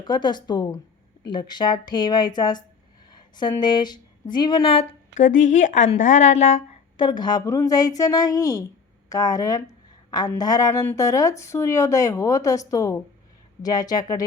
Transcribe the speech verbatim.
शकत असतो. लक्षात ठेवायचा संदेश, जीवनात कधीही अंधार आला तर घाबरून जायचं नाही, कारण अंधारानंतरच सूर्योदय होत असतो. ज्याच्याकडे